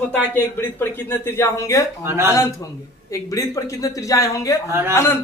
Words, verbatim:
होता है कि एक वृत्त पर कितने त्रिज्या होंगे? अनंत होंगे। एक वृत्त पर कितने त्रिज्याएं होंगे? अनंत।